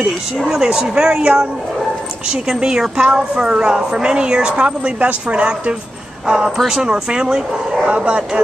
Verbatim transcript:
She really is. She's very young. She can be your pal for uh, for many years. Probably best for an active uh, person or family, uh, but. Uh,